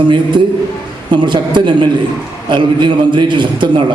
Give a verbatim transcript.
സമയത്ത് നമ്മൾ ശക്തൻ M L A അയാൾ പിന്നീട് മന്ത്രിയായിട്ട് ശക്തൻ നാളെ